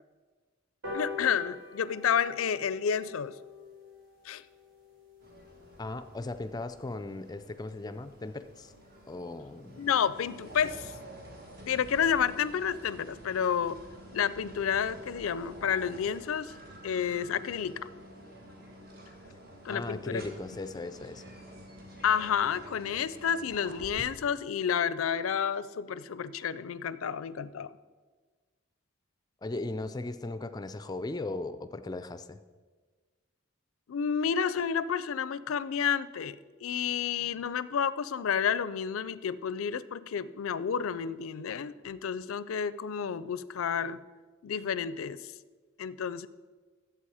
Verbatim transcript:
Yo pintaba en, eh, en lienzos. Ah, o sea, pintabas con, este, ¿cómo se llama? ¿Témperas? O... No, pinto, pues, si lo quieres llamar témperas, témperas, pero la pintura que se llama para los lienzos es acrílica. Con ah, la pintura. Acrílicos, eso, eso, eso. Ajá, con estas y los lienzos, y la verdad era súper, súper chévere, me encantaba, me encantaba. Oye, ¿y no seguiste nunca con ese hobby o, o por qué lo dejaste? Mira, soy una persona muy cambiante y no me puedo acostumbrar a lo mismo en mis tiempos libres porque me aburro, ¿me entiendes? Entonces tengo que como buscar diferentes. Entonces,